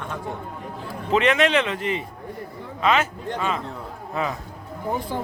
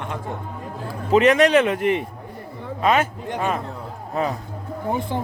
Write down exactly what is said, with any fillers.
पुड़िया नहीं ले लो जी। हाँ हाँ हाँ।